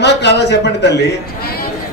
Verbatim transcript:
కాదా చెప్పండి తల్లి.